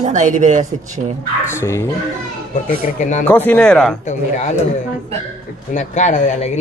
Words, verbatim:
Nadie debería ser che. Sí. ¿Por qué crees que Nano? Cocinera. Mira, una cara de alegría.